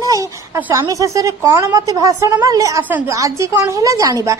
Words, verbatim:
ସ୍ୱାମୀ ଶେଷରେ କଣ ମତେ ଭାଷଣ ମାରିଲେ ଆସନ୍ତୁ ଆଜି କଣ ହେଲା ଜାଣିବା।